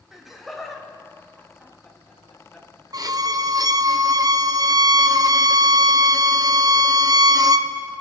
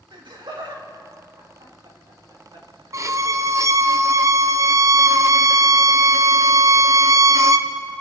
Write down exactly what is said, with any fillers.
(no speech)